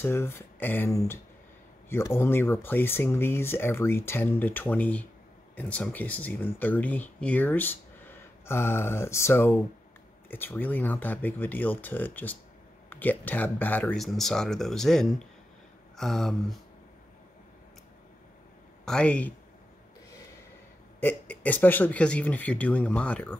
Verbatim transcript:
and you're only replacing these every ten to twenty, in some cases even thirty years. Uh, so it's really not that big of a deal to just get tab batteries and solder those in. Um, I, it, especially because even if you're doing a mod, it